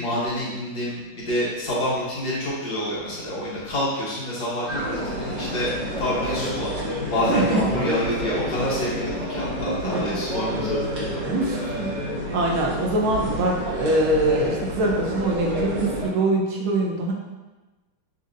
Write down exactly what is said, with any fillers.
Madene indim. Bir de sabah rutinleri çok güzel oluyor mesela oyunda. Kalkıyorsun ve sabah işte tabii su var. Bazen hamburger alıyor diye o kadar sevdim ki hatta tabii su var. Aynen. O zaman bak, eee işte kızlar uzun oynayan, kız gibi oyun, çil oyundan